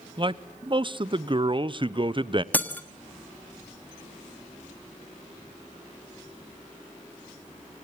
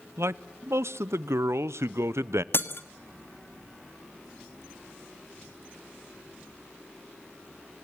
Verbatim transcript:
like most of the girls who go to dance.